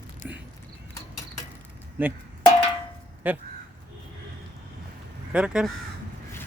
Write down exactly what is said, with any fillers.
nih. Ker. Ker, ker.